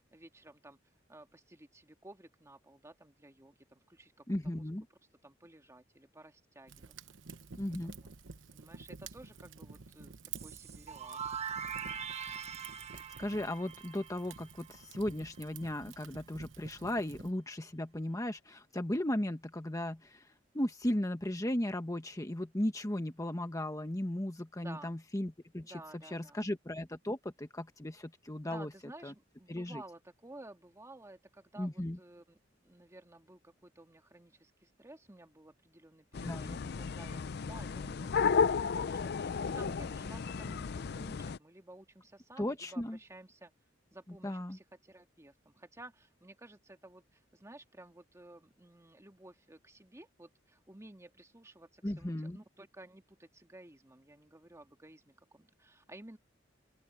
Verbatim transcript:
вечером там э, постелить себе коврик на пол, да, там для йоги, там включить какую-то музыку, Мгм. просто там полежать или порастягиваться. Мгм. Вот. Понимаешь, это тоже как бы вот э, такой себе релакс. Скажи, а вот до того, как вот с сегодняшнего дня, когда ты уже пришла и лучше себя понимаешь, у тебя были моменты, когда, ну, сильное напряжение рабочее, и вот ничего не помогало, ни музыка, ни Да, там фильм да, переключиться вообще? да, да. Расскажи про этот опыт и как тебе все-таки Да, ты удалось знаешь, это всё пережить. бывало такое, бывало. Это когда вот, Мгм. наверное, был какой-то у меня хронический стресс, у меня был определенный период Да. времени, когда я ушла из института. На самом деле у нас это мы либо учимся сами, либо Точно, обращаемся за помощью к да. психотерапевтам. Хотя, мне кажется, это вот, знаешь, прям вот э, м, любовь э, к себе, вот умение прислушиваться к своему телу, Мгм. ну, только не путать с эгоизмом. Я не говорю об эгоизме каком-то, а именно